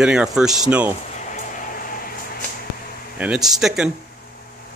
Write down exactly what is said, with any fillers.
Getting our first snow, and it's sticking.